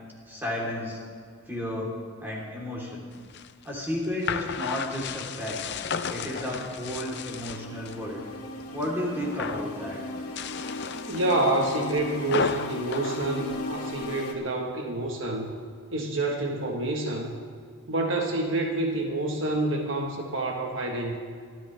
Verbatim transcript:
silence, fear, and emotion. A secret is not just a fact, it is a whole emotional world. What do you think about that? Yeah, a secret is emotional. A secret without emotion is just information. But a secret with emotion becomes a part of identity.